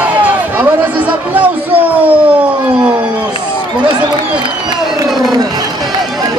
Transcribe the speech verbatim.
Ahora esos aplausos por ese bonito ejemplar.